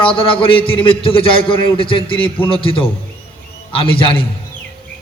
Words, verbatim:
আরাধনা করি, তিনি মৃত্যুকে জয় করে উঠেছেন, তিনি পুনরুত্থিত। আমি জানি